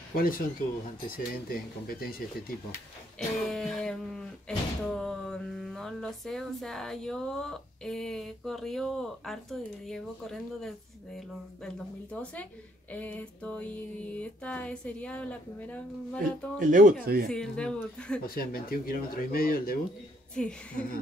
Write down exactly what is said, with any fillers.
¿Cuáles son tus antecedentes en competencia de este tipo? Eh, esto no lo sé, o sea, yo he corrido harto y llevo corriendo desde los, del dos mil doce. Eh, estoy, esta sería la primera maratón. El, el debut sería. Sí, el debut. O sea, en veintiún kilómetros y medio el debut. Sí. Ajá.